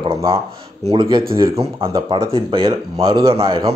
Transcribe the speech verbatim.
படம் தான். உங்களுக்கே தெரிஞ்சிருக்கும், அந்த படத்தின் பெயர் மருதநாயகம்.